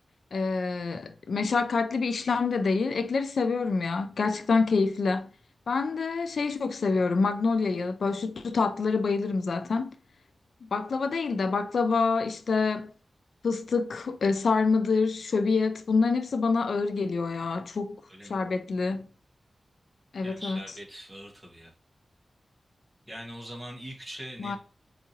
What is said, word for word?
Ee, meşakkatli bir işlem de değil. Ekleri seviyorum ya. Gerçekten keyifli. Ben de şeyi çok seviyorum. Magnolia'yı. Böyle sütlü tatlıları bayılırım zaten. Baklava değil de baklava işte fıstık e, sarmadır, şöbiyet. Bunların hepsi bana ağır geliyor ya. Çok Öyle mi? şerbetli. Evet, Evet, evet. şerbet ağır tabii ya. Yani o zaman ilk üçe ne